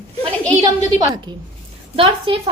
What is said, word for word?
মানে এইরকম যদি থাকে ধর সে